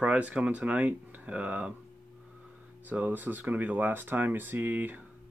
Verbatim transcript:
Surprise coming tonight. Uh, so this is going to be the last time you see